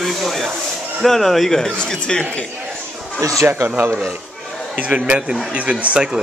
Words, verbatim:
No, no, no, you go ahead. I just get to your kick. This is Jack on holiday. He's been mething, he's been cycling.